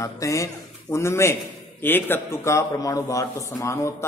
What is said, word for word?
आते हैं, उनमें एक तत्व का परमाणु भार तो समान होता है